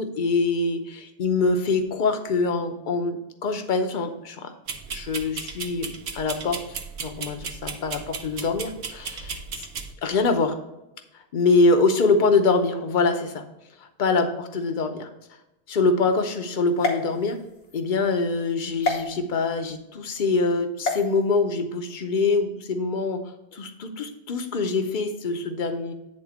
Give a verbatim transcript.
Et il me fait croire qu'en en quand je par exemple, je suis en je suis je suis à la porte, genre comment dire ça? Pas à la porte de dormir. Rien à voir, mais heu, sur le point de dormir, voilà, c'est ça. Pas à la porte de dormir. Sur le point quand je suis sur le point de dormir et bien, heu, j'ai j'ai je sais pas, j'ai tous ces, heu, ces moments où j'ai postulé ou ces moments, tout ce tout tout ce tout ce que j'ai fait ce ce dernier